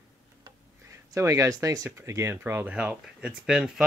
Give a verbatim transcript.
So anyway, guys, thanks again for all the help. It's been fun.